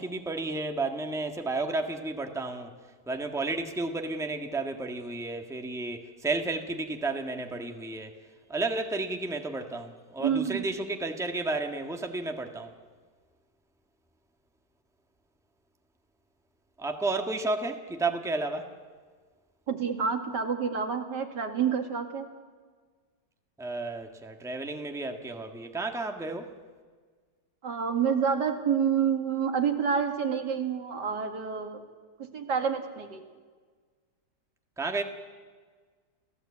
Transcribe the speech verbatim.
की भी पढ़ी है, बाद में मैं ऐसे बायोग्राफीज भी पढ़ता हूँ, बाद में पॉलिटिक्स के ऊपर भी मैंने किताबें पढ़ी हुई है, फिर ये सेल्फ हेल्प की भी किताबें मैंने पढ़ी हुई है, अलग अलग तरीके की मैं तो पढ़ता हूँ, और दूसरे देशों के कल्चर के बारे में वो सब भी मैं पढ़ता हूँ। आपको और कोई शौक है किताबों के अलावा? जी हाँ, किताबों के अलावा है, ट्रैवलिंग का शौक है। अच्छा, ट्रैवलिंग में भी आपकी हॉबी है। कहाँ कहाँ आप गए हो? आ, मैं ज़्यादा अभी फिलहाल चेन्नई गई हूँ और कुछ दिन पहले मैं चेन्नई गई। कहाँ गए?